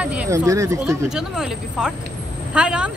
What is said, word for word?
diye mi sordunuz? Olur mu canım öyle bir fark? Her an